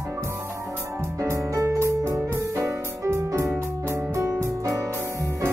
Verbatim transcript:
(no speech)